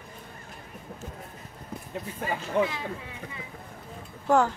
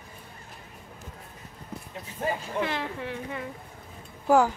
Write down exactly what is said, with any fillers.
Apa?